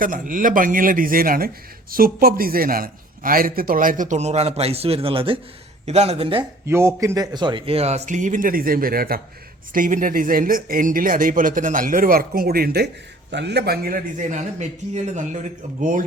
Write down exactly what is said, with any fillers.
ഒക്കെ നല്ല ഭംഗിയുള്ള ഡിസൈനാണ്, സൂപ്പർ ഡിസൈനാണ്. ആയിരത്തി തൊള്ളായിരത്തി തൊണ്ണൂറാണ് പ്രൈസ് വരുന്നുള്ളത്. ഇതാണ് ഇതിൻ്റെ യോക്കിൻ്റെ സോറി സ്ലീവിൻ്റെ ഡിസൈൻ വരിക കേട്ടോ. സ്ലീവിൻ്റെ ഡിസൈനിൽ എൻഡിൽ അതേപോലെ തന്നെ നല്ലൊരു വർക്കും കൂടി ഉണ്ട്. നല്ല ഭംഗിയുള്ള ഡിസൈനാണ്. മെറ്റീരിയൽ നല്ലൊരു ഗോൾഡ്